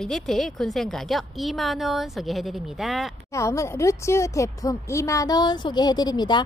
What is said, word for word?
니트 군생 가격 이만 원 소개해드립니다. 다음은 루츠 제품 이만 원 소개해드립니다.